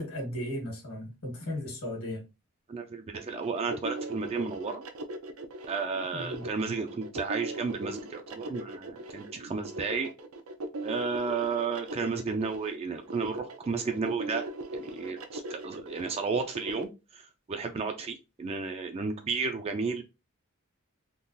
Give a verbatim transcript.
قد ايه مثلا؟ كنت فين في السعودية؟ انا في البدايه في الاول انا اتولدت في المدينه المنوره. آه كان المسجد، كنت عايش جنب المسجد يعتبر، كان شي خمس دقايق. آه كان المسجد النبوي، يعني كنا بنروح المسجد النبوي ده يعني يعني صلوات في اليوم، ونحب نقعد فيه لأن- لانه كبير وجميل.